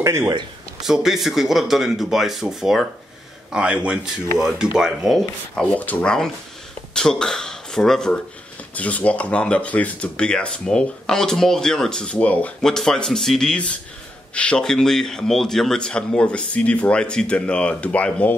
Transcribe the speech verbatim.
Anyway, so basically what I've done in Dubai so far, I went to uh, Dubai Mall. I walked around. Took forever to just walk around that place. It's a big ass mall. I went to Mall of the Emirates as well. Went to find some C Ds. Shockingly, Mall of the Emirates had more of a C D variety than uh, Dubai Mall.